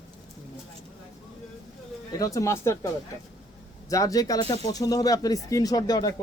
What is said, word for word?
এটা হচ্ছে মাস্টার্ড কালারটা। যার যে কালারটা পছন্দ হবে আপনার স্ক্রিনশট দিয়ে অর্ডার